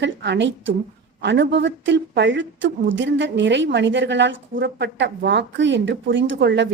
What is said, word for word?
சொற்கள் அனைத்தும் அனுபவத்தில் பழுத்து முதிர்ந்த நிறை மனிதர்களால் கூறப்பட்ட வாக்கு என்று புரிந்து கொள்ள